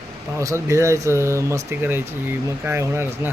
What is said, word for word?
पावसात भिजायचं, मस्ती करायची, मग काय होणारच ना.